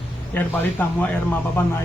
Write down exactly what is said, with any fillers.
এর বাড়িতে আমার এর মা বাবা নাই,